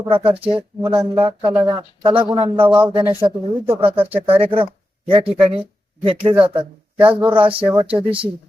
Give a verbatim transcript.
प्रकारचे मुलांना कला कलागुणांना वाव देण्यासाठी विविध प्रकारचे कार्यक्रम या ठिकाणी घेतले जातात. त्याचबरोबर आज शेवटच्या दिवशी